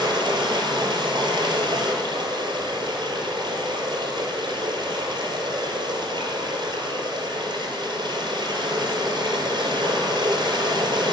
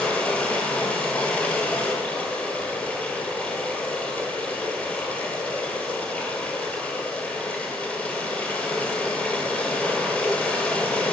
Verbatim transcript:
(no speech)